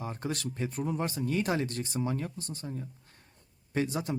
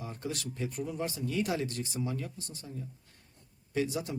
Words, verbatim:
Arkadaşım petrolün varsa niye ithal edeceksin? Manyak mısın sen ya? Pe zaten